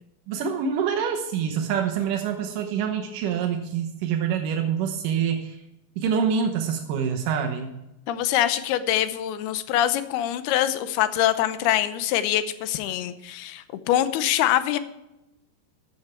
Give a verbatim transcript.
Você não, não merece isso, sabe? Você merece uma pessoa que realmente te ame, que seja verdadeira com você e que não minta essas coisas, sabe? Então você acha que eu devo, nos prós e contras, o fato dela estar me traindo seria, tipo assim, o ponto-chave